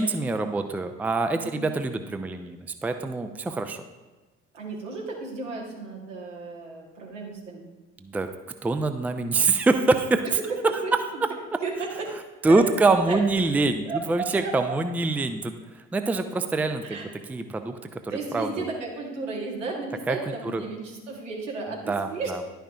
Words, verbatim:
я работаю, а эти ребята любят прямолинейность, поэтому все хорошо. Они тоже так издеваются над, э, программистами? Да кто над нами не издевается? Тут кому не лень, тут вообще кому не лень. Тут... Ну это же просто реально как бы такие продукты, То которые есть везде вправду... такая культура есть, да? Такая Написать там в культура... девять часов вечера, а ты Да, спишь? да.